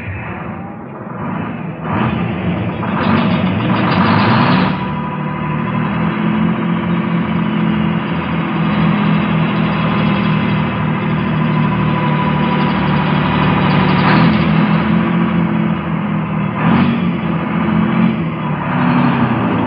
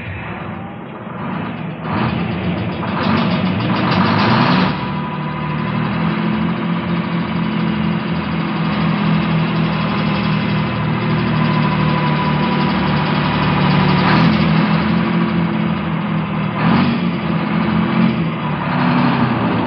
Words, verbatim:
(no speech)